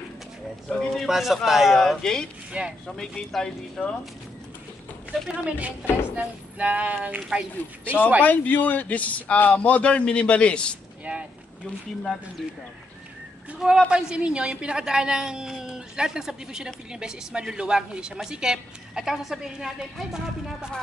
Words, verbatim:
So, so dito yung pasok tayo. Gate? Yeah. So may gate tayo dito. Ito yung main entrance ng, ng Pineview. Phase so one. Pineview, this is uh, modern minimalist. Yan. Yung team natin dito. Kung mapapansin ninyo, yung pinakadaan ng lahat ng subdivision ng Philippine Best is maluluwag, hindi siya masikip. At tapos sasabihin natin, ay baka pinapaka